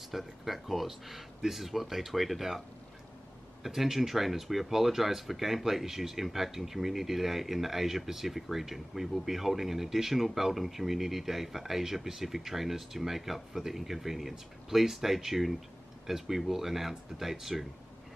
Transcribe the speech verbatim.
that that caused. This is what they tweeted out. Attention trainers, we apologize for gameplay issues impacting Community Day in the Asia Pacific region. We will be holding an additional Beldum Community Day for Asia Pacific trainers to make up for the inconvenience. Please stay tuned as we will announce the date soon.